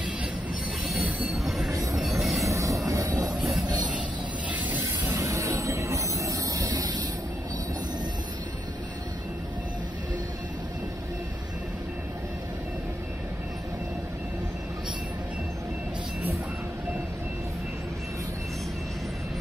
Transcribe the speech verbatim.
(no speech)